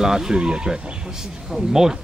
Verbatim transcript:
拉距離嘅，cioè molto